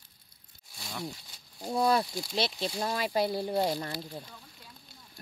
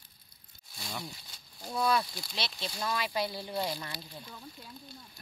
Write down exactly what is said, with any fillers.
งอเก็บเล็กเก็บน้อยไปเรื่อยๆมันทีเดียว